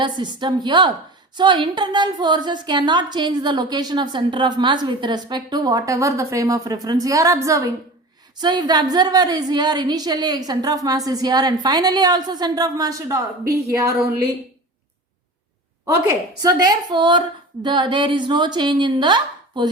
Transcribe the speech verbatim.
the system here. So internal forces cannot change the location of center of mass with respect to whatever the frame of reference you are observing. So if the observer is here, initially center of mass is here and finally also center of mass should be here only. Okay, so therefore the, there is no change in the